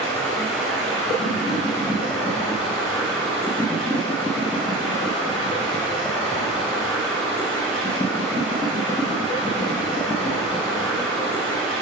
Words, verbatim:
(no speech)